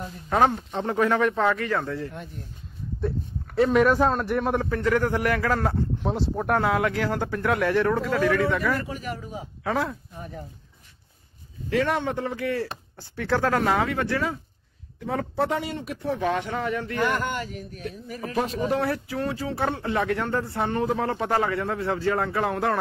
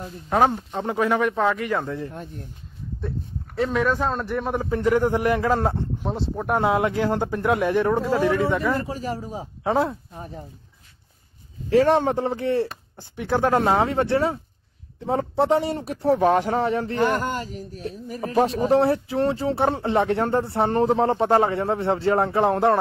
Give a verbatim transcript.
ਹਨਾ ਆਪਣੇ ਕੁਝ ਨਾ ਕੁਝ ਪਾ ਕੇ ਹੀ ਜਾਂਦੇ ਜੀ। ਹਾਂਜੀ ਤੇ ਇਹ ਮੇਰੇ ਹਿਸਾਬ ਨਾਲ ਜੇ ਮਤਲਬ ਪਿੰਜਰੇ ਦੇ ਥੱਲੇ ਅੰਗਣਾ ਮਤਲਬ ਸਪੋਰਟਾਂ ਨਾ ਲੱਗੀਆਂ ਹੁਣ ਤਾਂ ਪਿੰਜਰਾ ਲੈ ਜੇ ਰੋੜ ਕੇ ਤੁਹਾਡੀ ਰੇੜੀ ਤੱਕ ਮੇਰੇ ਕੋਲ ਜਾ ਵੜੂਗਾ ਹਨਾ। ਹਾਂ ਜਾ ਇਹ ਨਾ ਮਤਲਬ ਕਿ ਸਪੀਕਰ ਤੁਹਾਡਾ ਨਾਂ ਵੀ ਵੱਜੇ ਨਾ ਤੇ ਮਤਲਬ ਪਤਾ ਨਹੀਂ ਇਹਨੂੰ ਕਿੱਥੋਂ ਵਾਸ਼ਨਾ ਆ ਜਾਂਦੀ ਹੈ। ਹਾਂ ਜਾਂਦੀ ਹੈ ਬਸ ਉਦੋਂ ਇਹ ਚੂੰ ਚੂੰ ਕਰਨ ਲੱਗ ਜਾਂਦਾ ਤੇ ਸਾਨੂੰ ਤਾਂ ਮਤਲਬ ਪਤਾ ਲੱਗ ਜਾਂਦਾ ਵੀ ਸਬਜ਼ੀ ਵਾਲਾ ਅੰਕਲ ਆਉਂਦਾ।